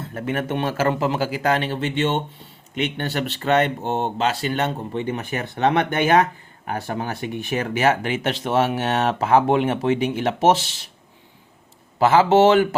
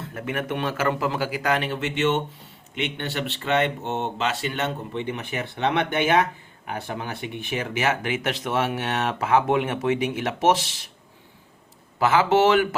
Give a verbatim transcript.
Labi na itong mga karoon pa makakita ng video, click ng subscribe o basin lang kung pwede ma-share. Salamat day ha uh, sa mga sige share diha. Diritas to ang uh, pahabol nga pwedeng ilapos. Pahabol